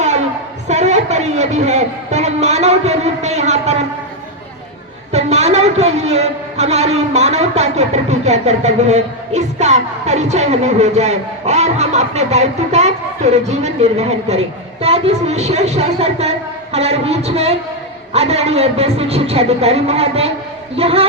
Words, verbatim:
सर्वोपरि यदि है तो हम मानव के रूप में यहाँ पर, तो मानव के लिए हमारी मानवता के प्रति क्या कर्तव्य है, इसका परिचय हमें हो जाए और हम अपने दायित्व का पूरे जीवन निर्वहन करें। तो आज इस विशेष अवसर पर हमारे बीच में आदरणीय बेसिक शिक्षा अधिकारी महोदय यहाँ